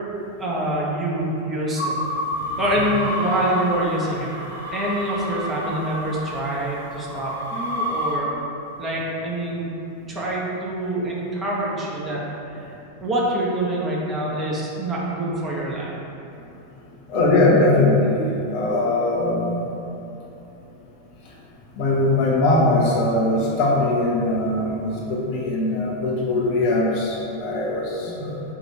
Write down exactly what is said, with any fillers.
uh, you use it, or in, while you were using it, any of your family members try to stop you, or like I mean, try to encourage you that what you're doing right now is not good for your life. Oh yeah, definitely. Uh, my my mom was uh, stuck me in uh, was put me in uh, multiple rehabs. I was